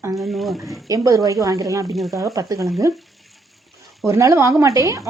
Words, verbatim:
எண்பது ரூபாய்க்கு வாங்கிடலாம் அப்படிங்கிறதுக்காக பத்து கிழங்கு. ஒரு நாள் வாங்க மாட்டேன்,